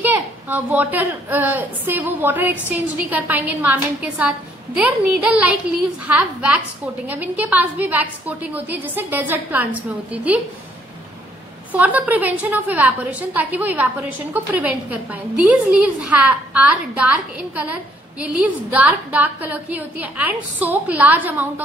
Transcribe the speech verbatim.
ठीक है, water uh, से वो वाटर एक्सचेंज नहीं कर पाएंगे एनवायरमेंट के साथ। There needle like leaves have wax coating, अब इनके पास भी वैक्स कोटिंग होती है जैसे डेजर्ट प्लांट्स में होती थी। For the prevention of evaporation, ताकि वो इवेपोरेशन को प्रिवेंट कर पाए। These leaves are dark in colour, ये लीव्स डार्क डार्क कलर की होती है एंड सोक लार्ज अमाउंट